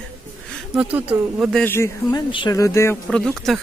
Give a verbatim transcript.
Ну тут в одежі менше людей, а в продуктах